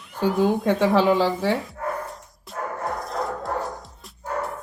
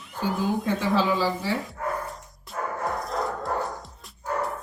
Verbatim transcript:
শুধু খেতে ভালো লাগবে।